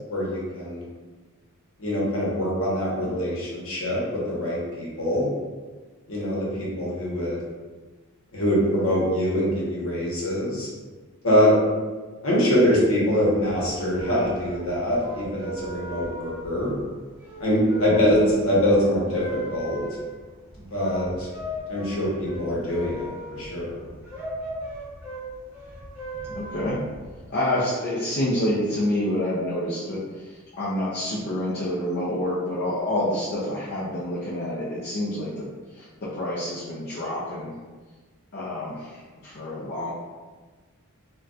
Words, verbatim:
where you can, you know, kind of work on that relationship with the right people, you know, the people who would who would promote you and give you raises. But I'm sure there's people who have mastered how to do that, even as a remote worker. I'm, I bet it's I bet it's more difficult, but I'm sure people are doing it for sure. Okay. Uh, it seems like to me what I've noticed, but I'm not super into the remote work, but all, all the stuff I have been looking at it, it seems like the the price has been dropping um, for a long